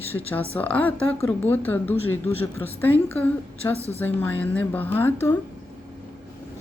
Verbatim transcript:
більше часу. А так робота дуже і дуже простенька, часу займає небагато.